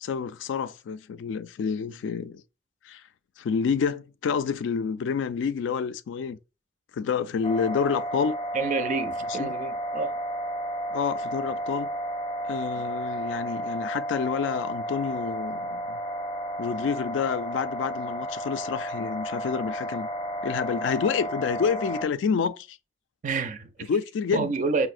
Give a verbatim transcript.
بسبب الخساره في في ال- في في في الليجا، في قصدي في البريمير ليج اللي هو اللي اسمه ايه، في الدو- في دوري الابطال. تشامبيون ليج في ماشي. الشامبيونز ليج اه. اه في دوري الابطال. آه يعني يعني حتى الولا انطونيو رودريجر ده بعد بعد ما الماتش خلص راح ي- مش عارف يضرب الحكم. ايه الهبل ده؟ هيتوقف، ده هيتوقف يجي ثلاثين ماتش، هيتوقف كتير هو جدا. بيقول